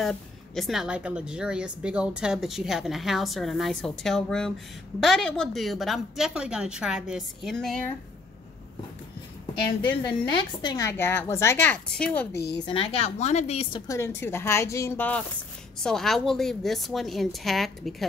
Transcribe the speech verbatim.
It's not like a luxurious big old tub that you'd have in a house or in a nice hotel room, but it will do. But I'm definitely going to try this in there. And then the next thing I got was I got two of these, and I got one of these to put into the hygiene box. So I will leave this one intact because